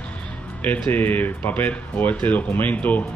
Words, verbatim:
este papel o este documento